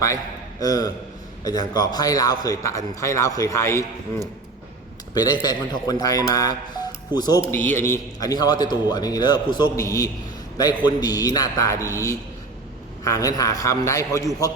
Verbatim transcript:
ไปเอออย่างก่อไพ่ลาวเคยตะอันไพ่ลาวเคยไทยอืมไปได้แฟนคนคนไทยมาผู้โชคดีอันนี้อันนี้เขาว่าตัวอันนี้เด้อผู้โชคดีได้คนดีหน้าตาดีหาเงินหาคำได้เพราะอยู่เพราะ